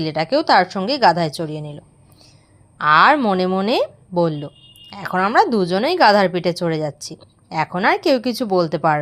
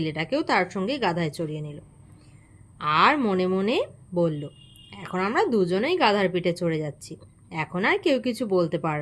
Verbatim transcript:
ছেলেটাকেও তার সঙ্গে গাধায় চড়িয়ে নিল আর মনে মনে বলল, এখন আমরা দুজনেই গাধার পিঠে চড়ে যাচ্ছি, এখন আর কেউ কিছু বলতে পারবে